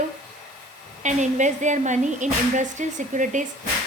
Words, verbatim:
and invest their money in industrial securities